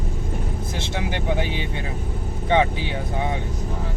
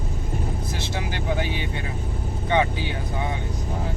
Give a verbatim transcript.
system ਤੇ ਪਤਾ ਹੀ ਫਿਰ ਘੱਟ ਹੀ ਆ ਸਾਹ